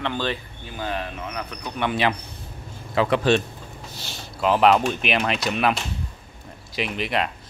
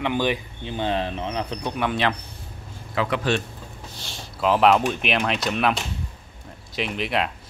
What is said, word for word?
năm mươi nhưng mà nó là phân khúc năm mươi lăm, cao cấp hơn, có báo bụi pê em hai chấm năm, chênh với cả